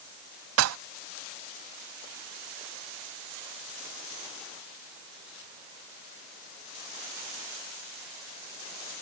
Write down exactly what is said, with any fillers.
(no speech)